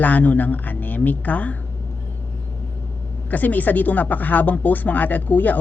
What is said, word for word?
plano ng anemika. Kasi may isa ditong napakahabang post mga ate at kuya.